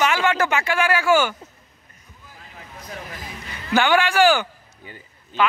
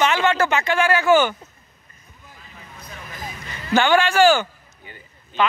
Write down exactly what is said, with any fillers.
పాలు పట్టు పక్క జరగకు నవరాజు